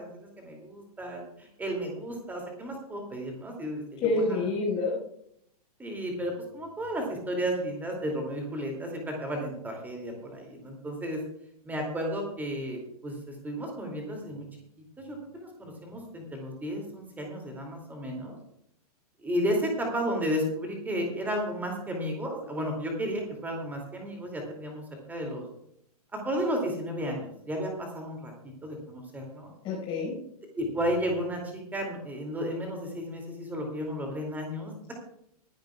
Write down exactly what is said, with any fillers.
cosas que me gustan, el me gusta, o sea, ¿qué más puedo pedir, no? Si dice yo, Qué guau. lindo. Sí, pero, pues, como todas las historias lindas de Romeo y Julieta siempre acaban en tragedia por ahí, ¿no? Entonces, me acuerdo que, pues, estuvimos conviviendo desde muy chiquitos, yo creo que nos conocimos entre los diez, once años de edad, más o menos. Y de esa etapa donde descubrí que era algo más que amigos, bueno, que yo quería que fuera algo más que amigos, ya teníamos cerca de los afuera de los diecinueve años, ya había pasado un ratito de conocernos. Okey. Y por ahí llegó una chica, en en menos de seis meses hizo lo que yo no logré en años.